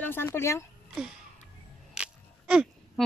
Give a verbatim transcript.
Dalam santol yang.